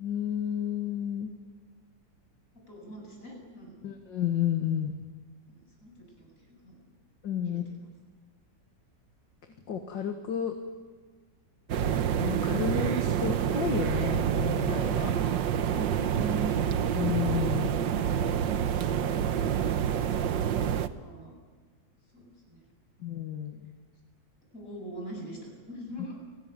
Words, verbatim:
うーん。あと本ですね。うん。うんうんうんうん。うん、その時読んでる本うん。入れてます。結構軽く、軽めにして多いよね。なんか、うーん。ああ、そうですね。うん。ほぼほぼ同じでした。